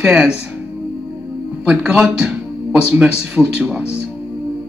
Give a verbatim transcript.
affairs, but God was merciful to us.